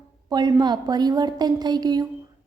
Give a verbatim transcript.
પળમાં પરિવર્તન થઈ ગયું.